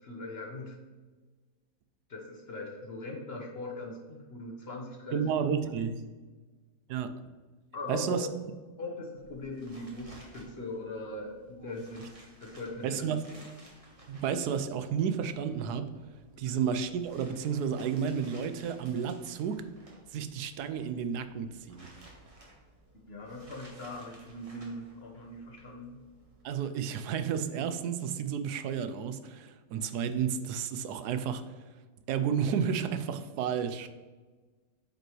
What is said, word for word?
Ja gut, das ist vielleicht für so Rentnersport ganz gut, wo du zwanzig, dreißig Genau, Minuten richtig. Ja. Weißt du, was aber oft ist das Problem eben die Brustspitze oder der Sitz. Das sollte nicht weißt du, was sein. Weißt du, was ich auch nie verstanden habe? Diese Maschine oder beziehungsweise allgemein, wenn Leute am Latzug sich die Stange in den Nacken ziehen. Ja, das war ich da, aber ich habe den auch noch nie verstanden. Also ich meine das erstens, das sieht so bescheuert aus. Und zweitens, das ist auch einfach ergonomisch einfach falsch.